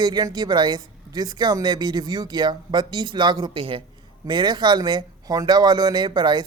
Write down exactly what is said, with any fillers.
Variant की price जिसका हमने अभी रिव्यू किया बत्तीस लाख रुपए है। मेरे ख्याल में होंडा वालों ने प्राइस